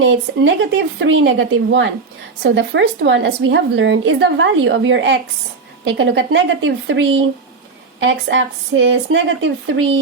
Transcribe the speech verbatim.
It's negative three, negative one. So the first one, as we have learned, is the value of your x. Take a look at negative three, x-axis, negative three,